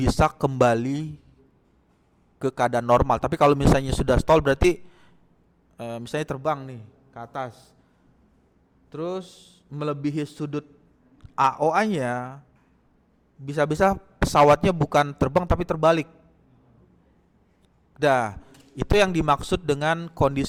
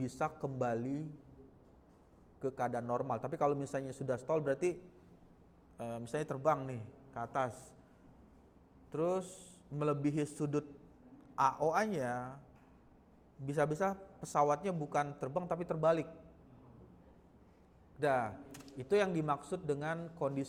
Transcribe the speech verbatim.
bisa kembali ke keadaan normal. Tapi kalau misalnya sudah stall berarti e, misalnya terbang nih ke atas, terus melebihi sudut A O A-nya, bisa-bisa pesawatnya bukan terbang tapi terbalik. Dah, itu yang dimaksud dengan kondisi